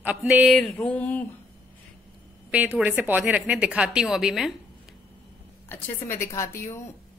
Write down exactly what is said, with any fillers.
अपने रूम पे थोड़े से पौधे रखने दिखाती हूँ अभी मैं, अच्छे से मैं दिखाती हूँ।